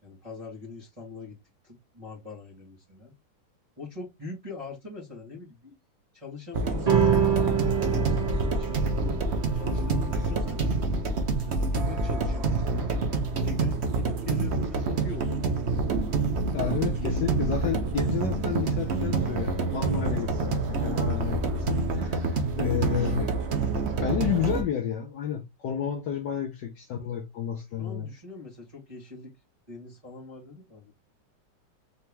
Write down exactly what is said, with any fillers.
Yani pazar günü İstanbul'a gittik Marmara ile mesela. O çok büyük bir artı mesela, ne bileyim, bir çalışan bir insan. Kesinlikle. Zaten geceler zaten misafirler oluyor. Marmara Denizi. Ee, bence güzel bir yer ya. Aynen. Koruma avantajı bayağı yüksek İstanbul'a olmasına. Ben düşünüyorum mesela, çok yeşillik, deniz falan var dedi abi.